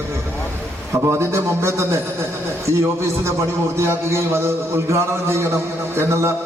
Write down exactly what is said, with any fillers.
അപ്പൊ അതിന്റെ മുമ്പേ തന്നെ ഈ ഓഫീസിന്റെ പണി പൂർത്തിയാക്കുകയും അത് ഉദ്ഘാടനം ചെയ്യണം എന്നുള്ള